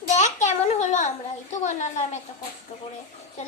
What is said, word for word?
দেখ কেমন হলো, আমরা এই তো বানালাম এত কষ্ট করে।